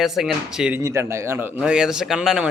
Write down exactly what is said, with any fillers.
എങ്ങനെ ചെരിഞ്ഞിട്ടുണ്ടായി കണ്ടോ, നിങ്ങൾ ഏകദേശം കണ്ടാൽ